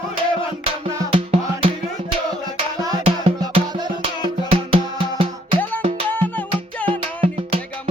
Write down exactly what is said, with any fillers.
(no speech)